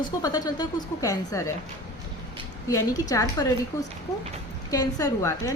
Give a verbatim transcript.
उसको पता चलता है कि उसको कैंसर है, यानी कि चार फरवरी को उसको कैंसर हुआ था।